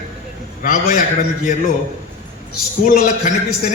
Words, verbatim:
రాబోయే అకాడమిక్ ఇయర్లో స్కూళ్ళలో కనిపిస్తేనే